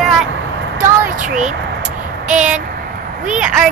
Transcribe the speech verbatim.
We're at Dollar Tree, and we are